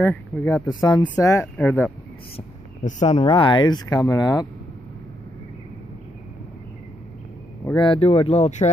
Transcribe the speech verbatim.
We got the sunset, or the, the sunrise coming up. We're gonna do a little track.